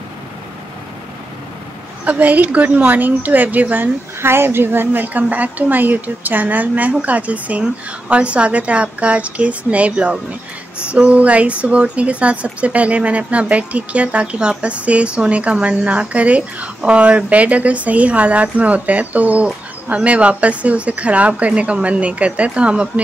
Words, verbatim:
A very good morning to everyone. Hi everyone, welcome back to my YouTube channel. मैं हूँ काजल सिंह और स्वागत है आपका आज के इस नए ब्लॉग में। सो so, गाइस सुबह उठने के साथ सबसे पहले मैंने अपना बेड ठीक किया ताकि वापस से सोने का मन ना करे, और बेड अगर सही हालात में होता है तो हमें वापस से उसे ख़राब करने का मन नहीं करता है, तो हम अपने